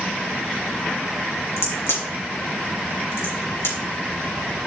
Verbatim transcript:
(no speech)